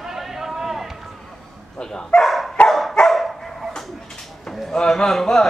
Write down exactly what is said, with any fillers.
Raga. Vai Manu, vai!